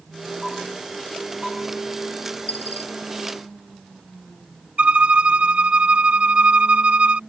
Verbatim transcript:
(no speech)